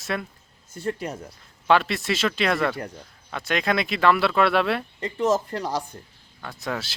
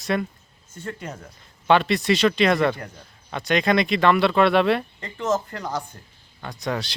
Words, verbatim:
ছেষট্টি হাজার per piece ছেষট্টি হাজার। আচ্ছা, এখানে কি দাম দর করা যাবে? একটু অপশন আছে। আচ্ছা।